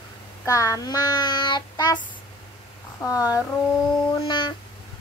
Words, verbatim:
kama tas kharuna